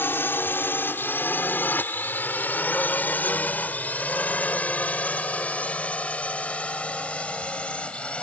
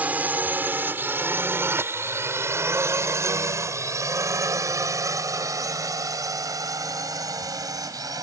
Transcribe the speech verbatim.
(no speech)